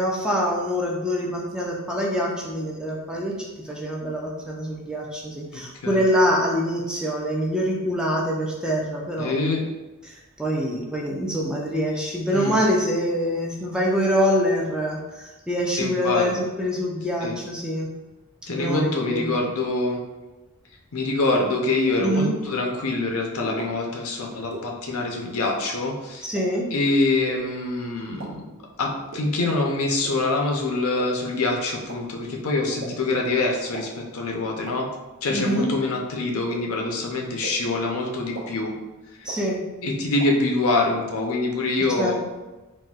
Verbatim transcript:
a fare un'ora e due di mattinata al palaghiaccio, quindi andare al palaghiaccio e ti facevi una bella mattinata sul ghiaccio, sì. Okay. Pure là all'inizio le migliori culate per terra, però e... poi, poi insomma riesci, bene o male se, se vai con i roller riesci pure ad andare su quelli sul ghiaccio, sì. Tieni conto, mi ricordo, mi ricordo che io ero mm. molto tranquillo in realtà la prima volta che sono andato a pattinare sul ghiaccio, sì. e... finché non ho messo la lama sul, sul ghiaccio, appunto, perché poi ho sentito che era diverso rispetto alle ruote, no? Cioè c'è mm-hmm. molto meno attrito, quindi paradossalmente scivola molto di più, sì. e ti devi abituare un po', quindi pure io certo.